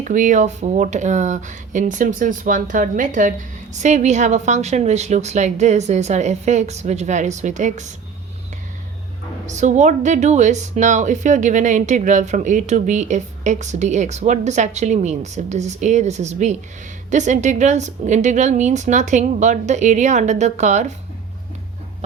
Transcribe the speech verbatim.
way of what uh, in Simpson's one-third method. Say we have a function which looks like this. This is our f(x) which varies with x. So what they do is, now if you are given an integral from a to b f(x) dx, what this actually means, if this is a, this is b, this integrals integral means nothing but the area under the curve